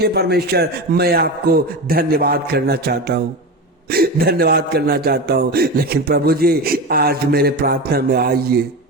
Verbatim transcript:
परमेश्वर मैं आपको धन्यवाद करना चाहता हूँ, धन्यवाद करना चाहता हूँ। लेकिन प्रभु जी आज मेरे प्रार्थना में आइए,